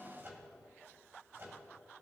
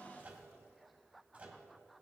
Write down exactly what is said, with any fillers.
(no speech)